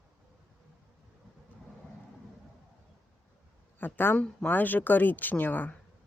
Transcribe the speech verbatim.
А там майже коричнева.